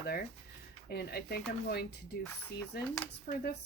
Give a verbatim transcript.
And I think I'm going to do seasons for this